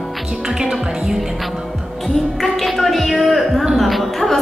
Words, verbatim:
きっかけとか理由って何だったの？きっかけと理由なんだろう、多分